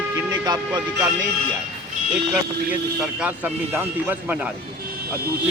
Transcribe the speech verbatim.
गिनने का आपको अधिकार नहीं दिया है। एक तरफ ये सरकार संविधान दिवस मना रही है और दूसरी